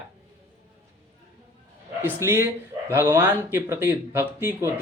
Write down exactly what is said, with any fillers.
इसलिए भगवान के प्रति भक्ति को